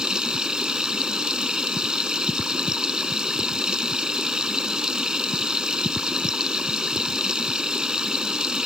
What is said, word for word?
(no speech)